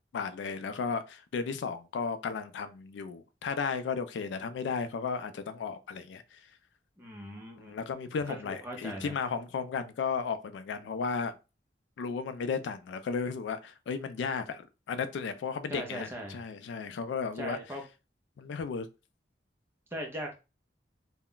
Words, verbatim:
บาทเลยแล้วก็เดือนที่สองก็กำลังทำอยู่ถ้าได้ก็โอเคแต่ถ้าไม่ได้เขาก็อาจจะต้องออกอะไรเงี้ยอืมอืมแล้วก็มีเพื่อนผเข้ามหลายเข้าใจเลยอีกที่มาพร้อมๆกันก็ออกไปเหมือนกันเพราะว่ารู้ว่ามันไม่ได้ตังค์แล้วก็เลยรู้สึกว่าเอ้ยมันยากอ่ะอันนั้นตัวเนี่ยเพราะว่าเขาเป็นใช่เด็กไงใช่ใช่ใช่ใช่เขาก็เลยรู้สึใช่กว่าเพราะมันไม่ค่อยเวิร์กใช่ยาก